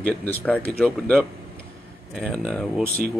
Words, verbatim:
Getting this package opened up, and uh, we'll see what